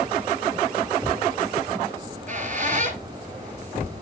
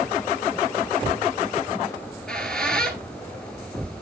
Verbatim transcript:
(no speech)